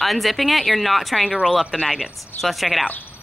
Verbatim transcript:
unzipping it, you're not trying to roll up the magnets. So let's check it out.